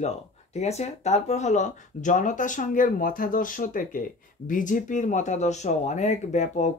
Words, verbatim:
ঠিক আছে। তারপর হলো জনতা সংঘের মতাদর্শ থেকে বিজেপির মতাদর্শ অনেক ব্যাপক